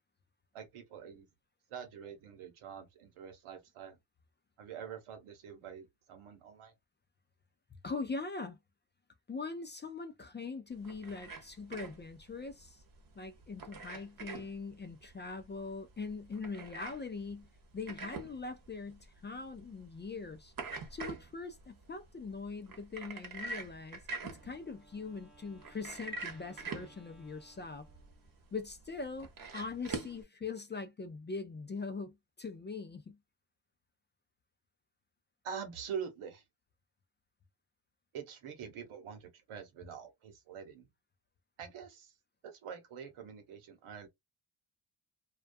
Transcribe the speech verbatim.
like people exaggerating their jobs, interests, lifestyle. Have you ever felt deceived by someone online? Oh, yeah. When someone claimed to be like super adventurous, like into hiking and travel, and in reality, they hadn't left their town in years. So at first, I felt annoyed, but then I realized it's kind of human to present the best version of yourself. But still, honesty feels like a big deal to me. Absolutely. It's tricky. People want to express without misleading. I guess that's why clear communication are